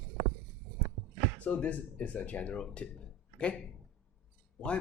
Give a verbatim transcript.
So this is a general tip. Okay?